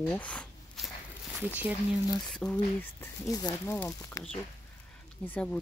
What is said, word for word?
Вечерний у нас выезд. И заодно вам покажу. Не забудь